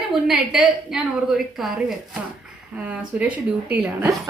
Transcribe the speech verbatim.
മുന്നായിട്ട് ഞാൻ ഓർക്കൊരു കറി വെക്കാം. സുരേഷ് ഡ്യൂട്ടിയിലാണ്.